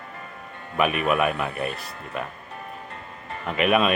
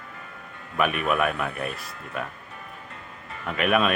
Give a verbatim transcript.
baliwala mga guys, di ba? Ang kailangan